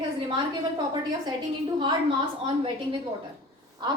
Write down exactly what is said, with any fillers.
has remarkable property of setting into hard mass on wetting with water.